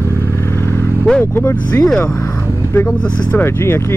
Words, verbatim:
Bom, como eu dizia, pegamos essa estradinha aqui